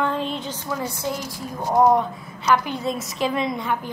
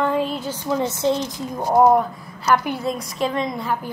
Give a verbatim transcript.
I just want to say to you all, happy Thanksgiving and happy